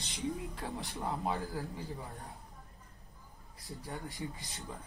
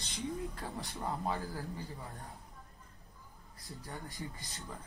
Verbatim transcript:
चीनी का मसला हमारे जहन में जब आया, सज्जाद नशीन किससे बना?